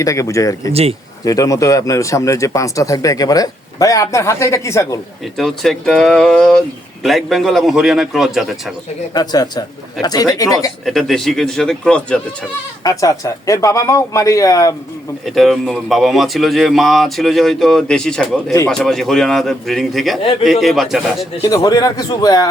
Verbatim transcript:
এটাকে বুঝাই আর কি। জি, এটার মতো আপনার সামনের যে পাঁচটা থাকবে একেবারে। ভাই আপনার হাতে এটা কি ছাগল? এটা হচ্ছে একটা ব্ল্যাক বেঙ্গল এবং হরিয়ানা ক্রস জাতের ছাগল। আচ্ছা আচ্ছা আচ্ছা, এটা এটা দেশি কিছুর সাথে ক্রস জাতের ছাগল। আচ্ছা আচ্ছা, এর বাবা মা মানে এটার বাবা মা ছিল যে মা ছিল যে হয়তো দেশি ছাগল, এর পাশাপাশি হরিয়ানা ব্রিডিং থেকে এই বাচ্চাটা। কিন্তু হরিয়ানার কিছু